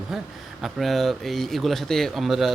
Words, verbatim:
হ্যাঁ? আপনারা এই এগুলোর সাথে আমরা